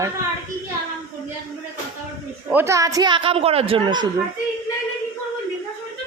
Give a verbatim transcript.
ওটা আছে আকাম করার জন্য শুধু।